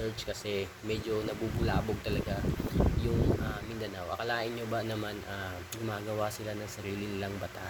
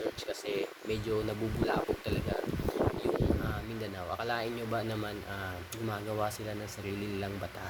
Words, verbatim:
kasi medyo nabubulabog talaga yung uh, Mindanao. Akalain nyo ba naman uh, gumagawa sila ng sarili nilang batas?